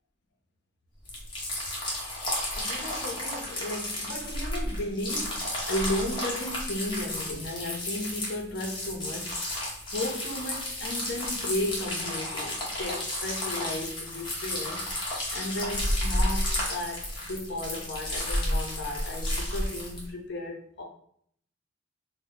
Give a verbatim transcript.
But you know, belief alone doesn't change everything. I have seen people trust so much, hope so much, and then break completely. They specialize in despair, and then it's not that they fall apart. I don't want that. I prefer being prepared